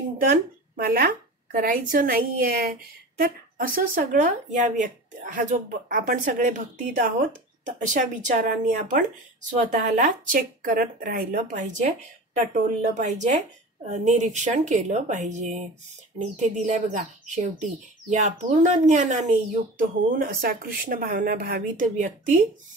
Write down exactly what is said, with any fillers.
चिंतन मला करायचं नाहीये. तर असं सगळं या व्यक्ती हा जो आपण सगळे भक्तीत आहोत, तर अशा विचारांनी आपण स्वतःला चेक करत राहिलं पाहिजे, टटोललं पाहिजे, निरीक्षण केलं पाहिजे. आणि इथे दिलंय बघा शेवटी, या पूर्ण ज्ञानाने युक्त होऊन असा कृष्ण भावना भावित व्यक्ती